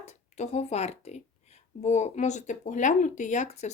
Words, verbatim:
того вартий. Бо можете поглянути, як це